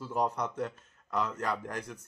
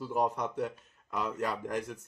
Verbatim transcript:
drauf hatte. Äh, ja, der ist jetzt